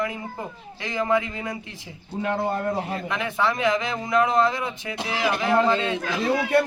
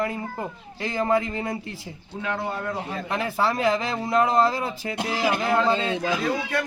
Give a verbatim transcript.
પાણી મૂકો એવી અમારી વિનંતી છે. ઉનાળો આવેલો અને સામે હવે ઉનાળો આવેલો છે તે હવે અમારે